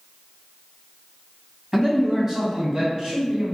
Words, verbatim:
And then you learn something that should be